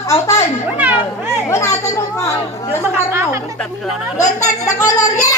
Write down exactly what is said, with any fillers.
Autan. Una. Una, tanong ka. Doon sa karno. Don't touch the color.